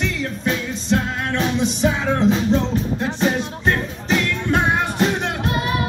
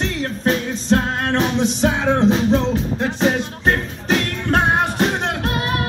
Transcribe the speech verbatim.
See a faded sign on the side of the road that says